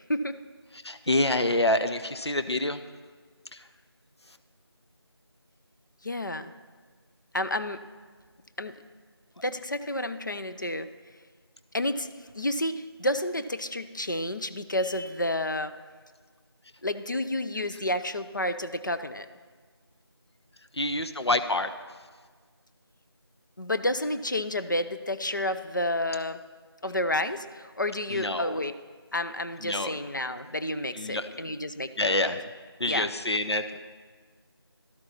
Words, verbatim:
Yeah, yeah, yeah. And if you see the video, yeah, I'm, I'm, I'm. That's exactly what I'm trying to do. And it's, you see, doesn't the texture change because of the, like, do you use the actual parts of the coconut? you use the white part. But doesn't it change a bit the texture of the of the rice? Or do you? Oh No, wait, I'm I'm just no, seeing now that you mix it no. and you just make Yeah, the yeah. ones. You're Yeah. just seeing it.